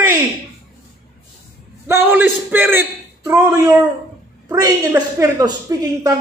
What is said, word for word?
Pray. The Holy Spirit, through your praying in the Spirit or speaking tongues,